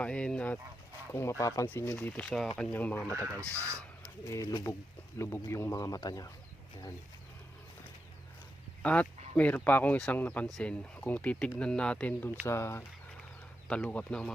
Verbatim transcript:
At kung mapapansin nyo dito sa kanyang mga mata guys, eh, lubog lubog yung mga mata niya. Ayan. At mayroon pa akong isang napansin, kung titignan natin dun sa talukap ng mga